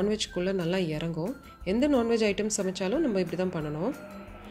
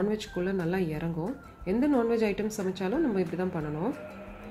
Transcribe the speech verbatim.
நான்வெஜ்க்குள்ளே நல்லா இறங்கும். எந்த நான்வெஜ் ஐட்டம் சமைச்சாலும் நம்ம இப்படி தான் பண்ணணும்.